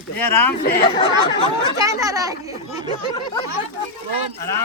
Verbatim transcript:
आराम से आराम